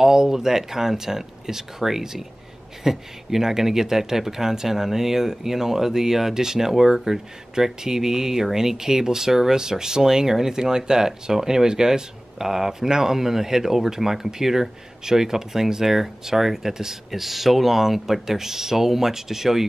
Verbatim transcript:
all of that content is crazy. You're not going to get that type of content on any of, you know, of the uh, Dish Network or DirecTV or any cable service or Sling or anything like that. So anyways, guys, uh, from now I'm going to head over to my computer, show you a couple things there. Sorry that this is so long, but there's so much to show you